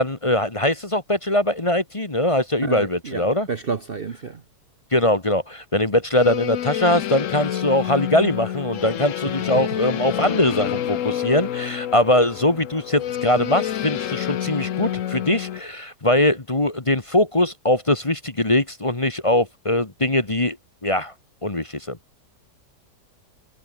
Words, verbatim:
dann äh, heißt es auch Bachelor in der I T, ne? Heißt ja überall äh, Bachelor, ja, oder? Bachelor of Science, ja. Genau, genau. Wenn du den Bachelor dann in der Tasche hast, dann kannst du auch Halligalli machen und dann kannst du dich auch ähm, auf andere Sachen fokussieren. Aber so wie du es jetzt gerade machst, finde ich das schon ziemlich gut für dich, weil du den Fokus auf das Wichtige legst und nicht auf äh, Dinge, die, ja, unwichtig sind.